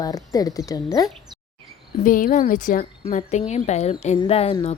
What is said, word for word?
വറുത്തെടുത്തിട്ടുണ്ട്. വേവാൻ വെച്ച മത്തങ്ങയും പയറും എന്തായെന്ന് നോക്കാം.